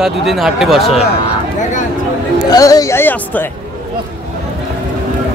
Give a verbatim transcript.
দুদিন হাঁটতে বসে এই এই আসতে